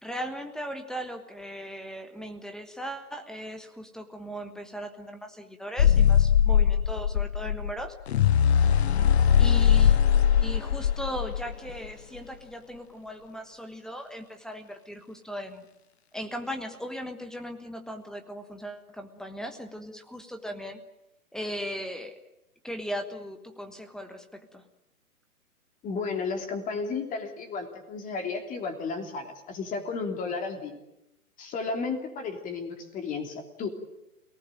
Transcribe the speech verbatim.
Realmente ahorita lo que me interesa es justo cómo empezar a tener más seguidores y más movimiento, sobre todo de números. Y, y justo ya que sienta que ya tengo como algo más sólido, empezar a invertir justo en, en campañas. Obviamente yo no entiendo tanto de cómo funcionan las campañas, entonces justo también eh, quería tu, tu consejo al respecto. Bueno, las campañas digitales igual te aconsejaría que igual te lanzaras, así sea con un dólar al día, solamente para ir teniendo experiencia tú.